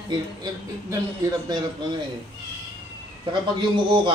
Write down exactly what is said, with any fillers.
Hirap na hirap na nga eh. Saka pag yumuko ka,